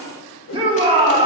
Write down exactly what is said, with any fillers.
Tua!